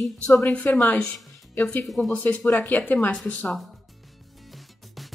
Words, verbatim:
sobre enfermagem. Eu fico com vocês por aqui. Até mais, pessoal.